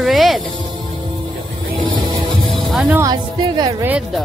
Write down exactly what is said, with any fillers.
Red. Oh no, I still got red though.